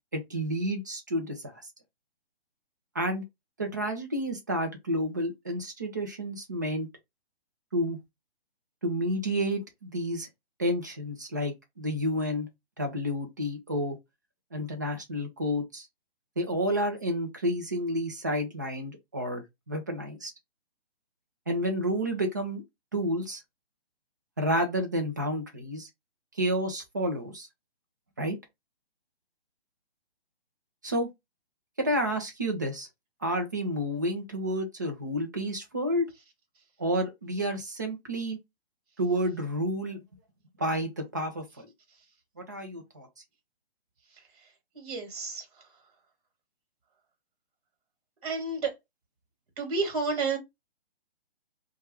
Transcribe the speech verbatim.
it leads to disaster. And the tragedy is that global institutions meant to to mediate these tensions like the U N, W T O, international courts, they all are increasingly sidelined or weaponized. And when rule become tools rather than boundaries, chaos follows, right? So, can I ask you this? Are we moving towards a rule-based world or we are simply toward rule by the powerful? What are your thoughts here? Yes. And to be honest,